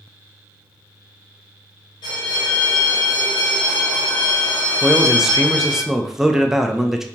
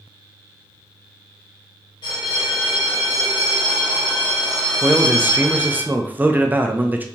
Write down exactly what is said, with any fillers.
Coils and streamers of smoke floated about among the